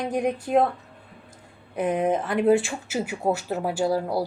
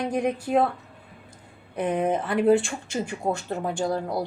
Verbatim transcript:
gerekiyor. Ee, hani böyle çok çünkü koşturmacaların oluyor.